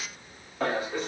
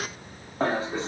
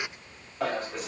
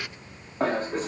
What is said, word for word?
(no speech)